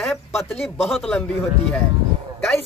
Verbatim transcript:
है, पतली बहुत लंबी होती है। गाइस